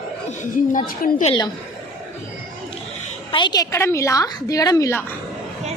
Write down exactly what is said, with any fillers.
నడుచుకుంటూ వెళ్ళాం. పైకి ఎక్కడం ఇలా, దిగడం ఇలా.